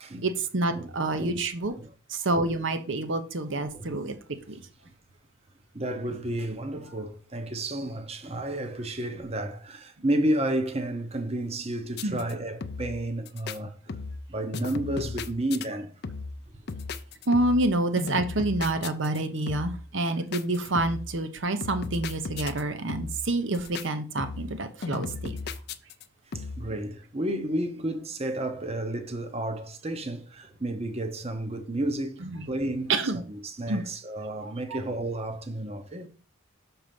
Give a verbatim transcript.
It's not a huge book, so you might be able to get through it quickly. That would be wonderful. Thank you so much. I appreciate that. Maybe I can convince you to try a pain uh, by the numbers with me then. Um, you know, that's actually not a bad idea, and it would be fun to try something new together and see if we can tap into that flow state. Great. We, we could set up a little art station, maybe get some good music playing, some snacks, uh, make a whole afternoon of it.